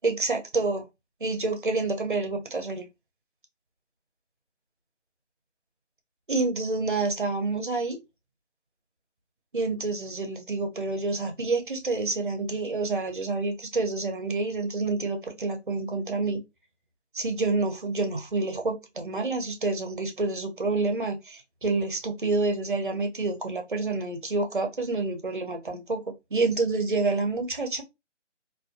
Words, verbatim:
Exacto. Y yo queriendo cambiar el hijueputa sueño. Y entonces nada, estábamos ahí. Y entonces yo les digo, pero yo sabía que ustedes eran gay, o sea, yo sabía que ustedes dos eran gays, entonces no entiendo por qué la cogen contra mí. Si yo no fui, yo no fui la hijueputa mala, si ustedes son gays, pues es su problema. Que el estúpido ese se haya metido con la persona equivocada, pues no es mi problema tampoco. Y entonces llega la muchacha